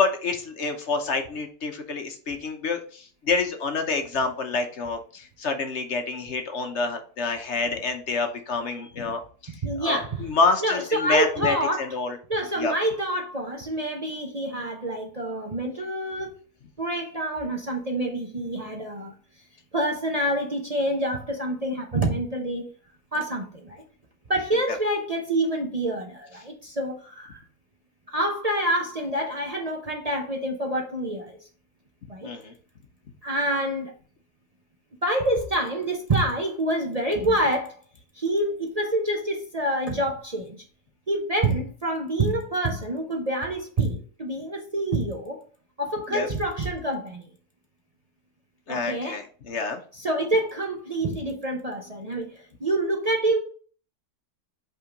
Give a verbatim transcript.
but it's uh, for scientifically speaking, because there is another example like, you know, suddenly getting hit on the, the head and they are becoming, you know, uh, Yeah. No, masters so in I mathematics and thought, all. no, so Yeah. my thought was maybe he had like a mental breakdown or something. Maybe he had a personality change after something happened mentally or something, right? But here's Yep. where it gets even weirder, right? So after I asked him that, I had no contact with him for about two years, right? Hmm. And by this time, this guy who was very quiet, he it wasn't just his uh, job change. He went from being a person who could barely speak to being a C E O of a Yep. construction company. Okay, Okay. Yeah. so it's a completely different person. I mean, you look at him